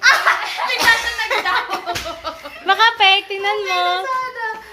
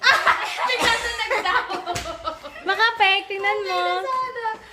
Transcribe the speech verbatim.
Makapek, tingnan mo.